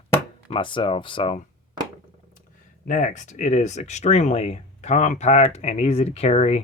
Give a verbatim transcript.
myself. So next, it is extremely compact and easy to carry.